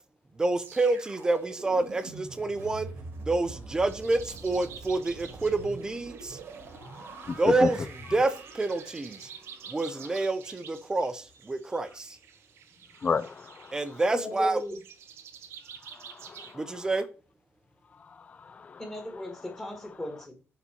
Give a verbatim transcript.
those penalties that we saw in Exodus twenty-one, those judgments for, for the equitable deeds, those death penalties was nailed to the cross with Christ. Right. And that's why, what you say? In other words, the consequences.